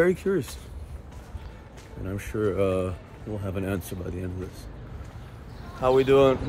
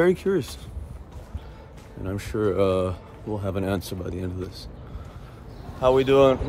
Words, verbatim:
Very curious. And I'm sure uh, we'll have an answer by the end of this. How we doing?